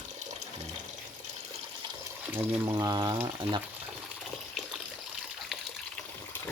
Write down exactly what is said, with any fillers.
Yan yung mga anak.